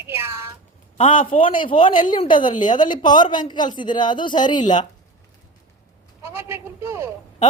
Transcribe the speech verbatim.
ಹಾ phone phone ಎಲ್ಲಿ ಉಂಟು ಅದರಲ್ಲಿ ಅದರಲ್ಲಿ ಪವರ್ ಬ್ಯಾಂಕ್ ಕಳಿಸಿದ್ದೀರಾ ಅದು ಸರಿ ಇಲ್ಲ